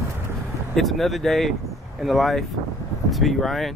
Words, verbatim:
It's another day in the life to be Ryan.